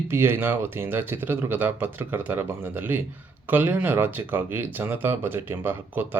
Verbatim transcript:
ಸಿಪಿಐನ ವತಿಯಿಂದ ಚಿತ್ರದುರ್ಗದ ಪತ್ರಕರ್ತರ ಭವನದಲ್ಲಿ ಕಲ್ಯಾಣ ರಾಜ್ಯಕ್ಕಾಗಿ ಜನತಾ ಬಜೆಟ್ ಎಂಬ ಹಕ್ಕೊತ್ತಾಯ